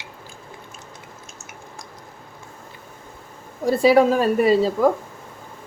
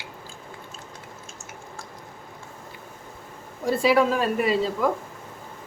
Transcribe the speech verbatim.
ഒരു സൈഡ് ഒന്ന് വെന്ത് കഴിഞ്ഞപ്പോൾ